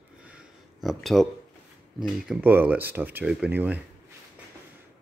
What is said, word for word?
up top. Yeah, you can boil that stuff tube anyway.